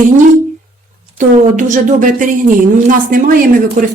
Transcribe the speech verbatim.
Перегній, то дуже добре перегній. Ну, у нас немає, ми використовуємо